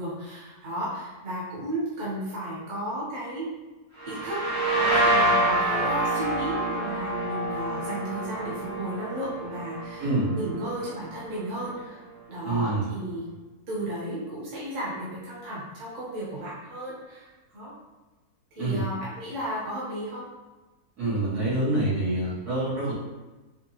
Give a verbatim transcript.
Đó, và cũng cần phải có cái ý thức và cái, ơ, suy nghĩ là mình, ờ, dành thời gian để phục hồi năng lượng và Ừm. nghỉ ngơi cho bản thân mình hơn. Đó, Ừm. thì từ đấy cũng sẽ giảm được cái căng thẳng trong công việc của bạn hơn. Đó, thì, Ừm. ờ, bạn nghĩ là có hợp lý không? Ừm, mình thấy hướng này thì, ờ, nó rất là